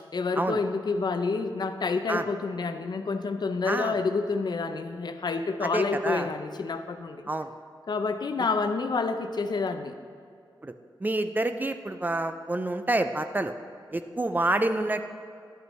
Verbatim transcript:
ఎవరికో అవును. ఎందుకివ్వాలి? నాకు టైట్ ఆ! అయిపోతుండే అండి. నేను కొంచెం తొందరగా ఆ! ఎదుగుతుండేదాన్ని. హైట్ అదే టాల్ కదా! అయిపోయేదాన్ని చిన్నప్పటి నుండి. అవును. కాబట్టి ఇప్ నావన్నీ వాళ్ళకిచ్చేసేదాన్ని. ఇప్పుడు మీ ఇద్దరికీ ఇప్పుడు వ కొన్నుంటాయి బట్టలు. ఎక్కువ వాడినున్నట్టు